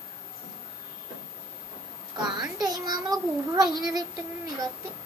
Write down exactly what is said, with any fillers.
කාන්ට ඒ මාමල කූඩු රහින දෙට්ටගෙන නේ ගත්තේ.